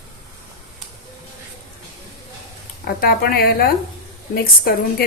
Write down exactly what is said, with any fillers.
आता आपण याला मिक्स करून घे।